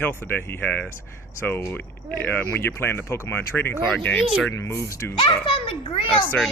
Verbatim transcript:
health that he has. So uh, when you're playing the Pokemon trading card game, certain moves do uh, a certain